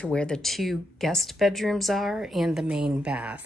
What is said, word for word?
where the two guest bedrooms are and the main bath.